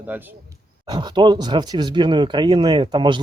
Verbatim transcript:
Далі. Хто з гравців збірної України та можливо